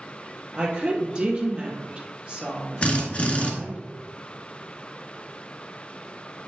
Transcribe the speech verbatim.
I couldn't dig him out, Saul replied.